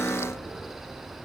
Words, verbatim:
(no speech)